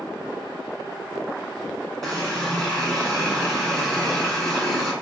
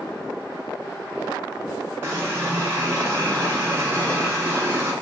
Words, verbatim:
(no speech)